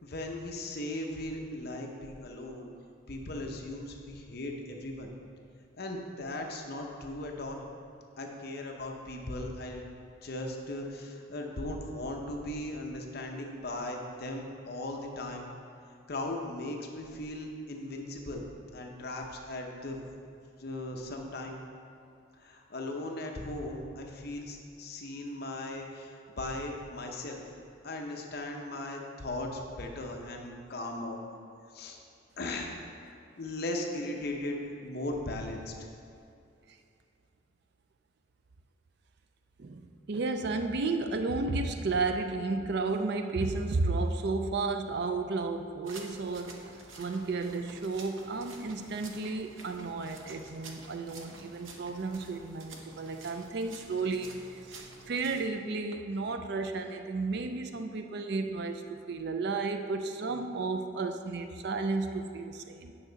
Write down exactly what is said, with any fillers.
When we say we like being alone, people assumes we hate everyone. And that's not true at all. I care about people. I just uh, uh, don't want to be understanding by them all the time. Crowd makes me feel invincible and traps at the uh, sometime. Alone at home, I feel seen my by myself. I understand my thoughts better and calmer, less irritated, more balanced. Yes, and being alone gives clarity. In crowd, my patience drops so fast. Out loud voice or one careless show. I'm instantly annoyed at home alone. Even problems feel manageable. I can think slowly, feel deeply, not rush anything. Maybe some people need noise to feel alive, but some of us need silence to feel sane.